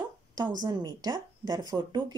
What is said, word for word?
one thousand meter. Therefore, two